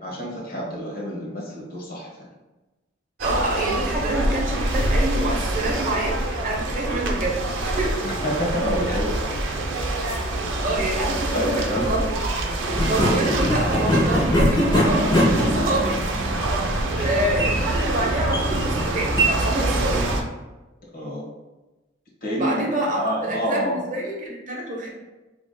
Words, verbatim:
عشان فتحي عبد الوهاب اللي بيمثل الدور صح فعلا. اه يعني لحد دلوقتي ما كانش محتاج اي مؤثرات معايا، انا كنت فاكر منه كده. اه يعني اه بعدين بقى الاجزاء بالنسبه لي كانت ثلاث وخمس